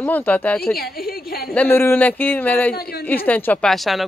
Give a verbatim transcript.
Mondta, tehát, igen, hogy igen. Nem örül neki, mert egy Isten csapásának